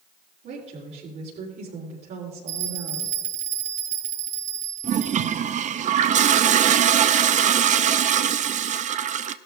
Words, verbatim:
"Wait, Joey," she whispered. "He's going to tell us all about it."